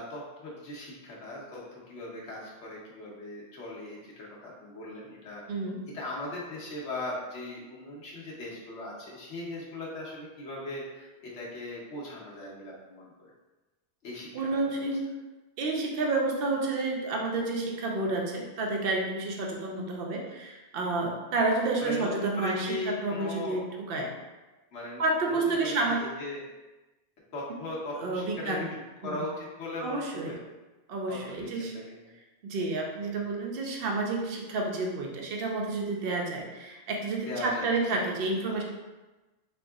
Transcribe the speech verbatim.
তথ্যের যে শিক্ষাটা, তথ্য কিভাবে কাজ করে, কিভাবে চলে যেটার কথা আপনি বললেন, এটা হুম। এটা আমাদের দেশে বা যে উন্নয়নশীল যে দেশগুলো আছে, সেই দেশগুলোতে আসলে কিভাবে এটাকে পৌঁছানো যায় বলে আপনি মনে করেন? এই শিক্ষাটা উন্নয়নশীল ব্যবস্থা? এই শিক্ষা ব্যবস্থা হচ্ছে যে আমাদের যে শিক্ষা বোর্ড আছে তাদেরকে আরেকটু বেশি সচেতন হতে হবে। আ তারা যদি আসলে মানে নতুন সচেতন করে হয়, কি শিক্ষাক্রমে কোনো যদি ঢুকায়। মানে ন নতুন পাঠ্যপুস্তকে করে কি সামা এই যে তথ্য তথ্য আ বিজ্ঞান। শিক্ষাটাকে যুক্ত হুম, করা উচিত বলে মনে অবশ্যই, করবেন? তথ্য অবশ্যই। এই যে বিজ্ঞানটাকে? জি, আপনি যেটা বললেন যে সামাজিক শিক্ষা যে বইটা সেটার মধ্যে যদি দেয়া যায়। একটা যদি দেওয়া যায়, চ্যাপ্টারে আচ্ছা। থাকে যে ইনফরমেশন